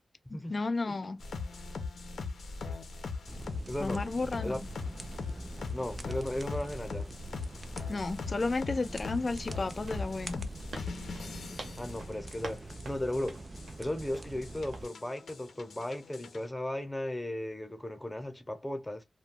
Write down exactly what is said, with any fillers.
No, no. Esa no. Omar Burra no. Era... No, ellos no, ellos no lo hacen allá. No, solamente se tragan salchipapas de la buena. Ah, no, pero es que... No, te lo juro. Esos videos que yo he visto de doctor Biter, doctor Biter y toda esa vaina de, con, con esas salchipapotas.